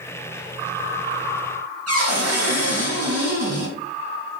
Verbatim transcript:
(no speech)